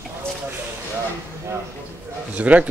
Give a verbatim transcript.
Het is verrekt